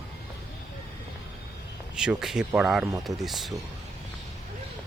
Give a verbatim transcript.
চোখে পড়ার মতো দৃশ্য।